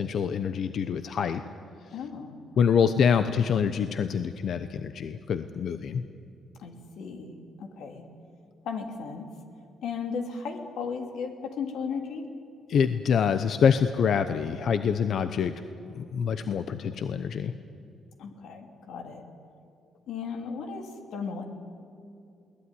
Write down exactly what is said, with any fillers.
potential energy due to its height. Oh. When it rolls down, potential energy turns into kinetic energy because it's moving. I see. Okay. That makes sense. And does height always give potential energy? It does, especially with gravity. Height gives an object much more potential energy. Okay, got it. And what is thermal